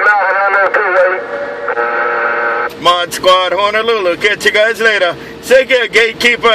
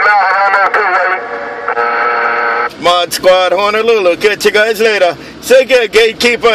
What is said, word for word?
Mod Squad, Honolulu. Catch you guys later. Take care, gatekeeper.